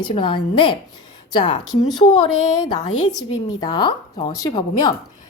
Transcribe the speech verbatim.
예시로 나왔는데, 자, 김소월의 나의 집입니다. 어, 시 봐보면